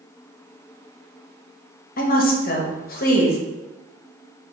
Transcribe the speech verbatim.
I must go, please.